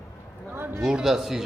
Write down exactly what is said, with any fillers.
Burada siz